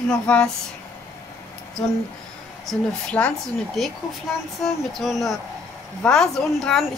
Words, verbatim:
Noch was, so, ein, so eine Pflanze, so eine Dekopflanze mit so einer Vase unten dran. Ich